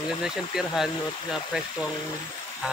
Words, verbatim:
Maganda siyang tirhan at na preskong